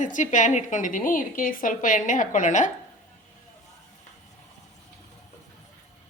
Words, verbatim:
ಹಚ್ಚಿ ಪ್ಯಾನ್ ಇಟ್ಕೊಂಡಿದ್ದೀನಿ. ಇದಕ್ಕೆ ಸ್ವಲ್ಪ ಎಣ್ಣೆ ಹಾಕ್ಕೊಳ್ಳೋಣ.